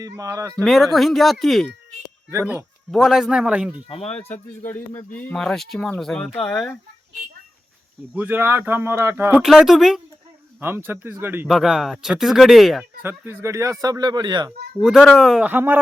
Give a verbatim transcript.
महाराष्ट्र मेरे को हिंदी आती है, देखो बोलायच नाही मला हिंदी. हमारे छत्तीसगढ़ी में भी महाराष्ट्री माणूस आहे. गुजरात हा मराठा. कुठला आहे तुम्ही? हम छत्तीसगढ़ी. बघा छत्तीसगढ़ी है. छत्तीसगढ़िया सबले बढ़िया. उधर हमारा